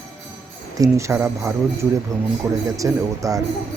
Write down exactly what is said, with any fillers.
তিনি সারা ভারত জুড়ে ভ্রমণ করে গেছেন ও তার